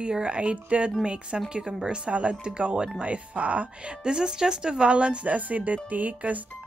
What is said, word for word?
Here I did make some cucumber salad to go with my pho. This is just to balance the acidity because